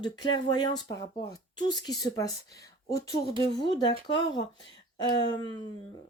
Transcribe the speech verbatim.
de clairvoyance par rapport à tout ce qui se passe autour de vous, d'accord. euh,